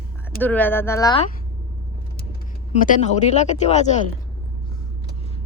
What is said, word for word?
दुर्व्या दादाला, मग त्या नवरीला किती वाजल?